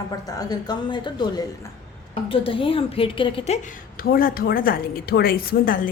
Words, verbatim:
पड़ता, अगर कम है तो दो ले लेना। अब जो दही हम फेंट के रखे थे थोड़ा थोड़ा डालेंगे, थोड़ा इसमें डाल